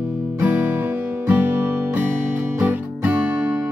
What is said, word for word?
(no speech)